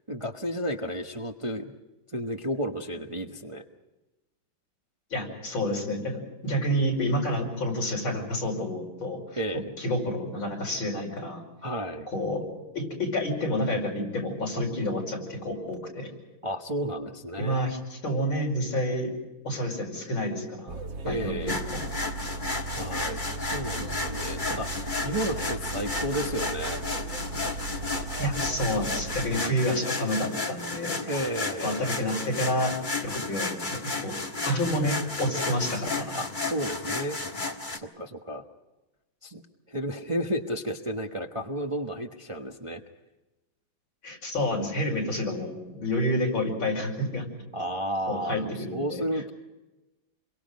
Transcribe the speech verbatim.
学生時代から一緒だと全然気心も知れてていいですね。いや、そうですね。だから逆に今からこの年を探そうと思うと、えこう気え。心もなかなか知れないから、はい。こう、い一回行っても仲良くなって行っても、まあそれっきりで終わっちゃうの結構多くて。あ、そうなんです今、ね。ひ人もね、実際、おっしゃるように少ないですから、バイトの人ええ。も。はい。そうなんですよね。ただ、今の季節最高ですよね。いや、そうなんです。逆に冬がちょっと寒かったんで、こうええ。暖かくなってからよく行くようになって、こう、花粉もね、落ち着きましたから。あ、そうですね。そっかそっか。しヘル、ヘルメットしかしてないから花粉がどんどん入ってきちゃうんですね。そうなんです。ヘルメットしてたらもう余裕でこういっぱい花粉がこう入っああ、てくるんで。そうすると、